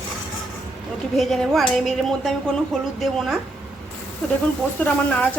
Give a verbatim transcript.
একটু ভেজে নেবো। আর এর মধ্যে আমি কোনো হলুদ দেবো না। তো দেখুন পোস্তটা আমার নাড়াচাড়া